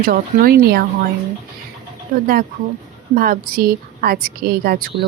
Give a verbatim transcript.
যত্নই নেওয়া হয়নি। তো দেখো ভাবছি আজকে এই গাছগুলো